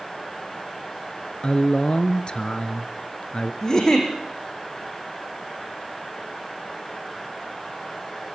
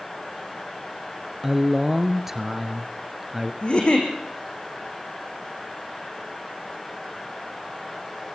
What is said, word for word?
A long time. I